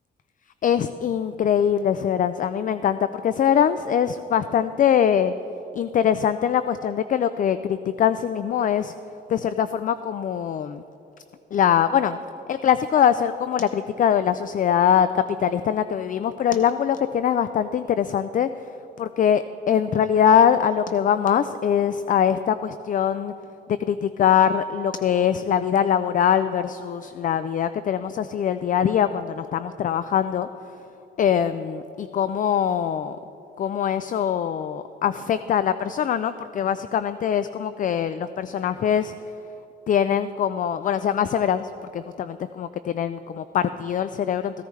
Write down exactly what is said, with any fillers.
Es increíble Severance, a mí me encanta, porque Severance es bastante interesante en la cuestión de que lo que critica en sí mismo es, de cierta forma, como la, bueno, el clásico de hacer como la crítica de la sociedad capitalista en la que vivimos, pero el ángulo que tiene es bastante interesante porque en realidad a lo que va más es a esta cuestión de criticar lo que es la vida laboral versus la vida que tenemos así del día a día cuando no estamos trabajando eh, y cómo, cómo eso afecta a la persona, ¿no? Porque básicamente es como que los personajes tienen como, bueno, se llama Severance porque justamente es como que tienen como partido el cerebro, entonces